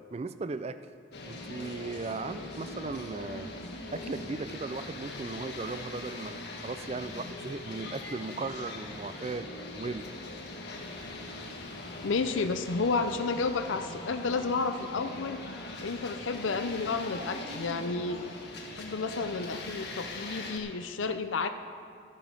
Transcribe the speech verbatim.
بالنسبة للأكل، انت عندك مثلا أكلة جديدة كده الواحد ممكن إن هو يجربها بدل ما خلاص يعني الواحد زهق من الأكل المكرر والمعتاد وال ماشي، بس هو علشان اجاوبك على السؤال ده لازم اعرف الاول انت بتحب انهي نوع من الاكل. يعني بتحب مثلا الاكل التقليدي الشرقي بتاعك